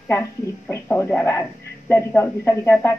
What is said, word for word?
per Saudi Arabia. Bisa dikatakan